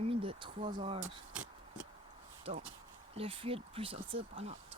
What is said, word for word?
Nuit de trois heures. Donc, le fluide peut sortir pendant